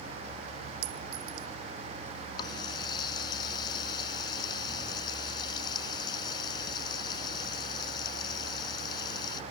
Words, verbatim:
(no speech)